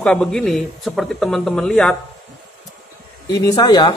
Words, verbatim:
Suka begini, seperti teman-teman lihat, ini saya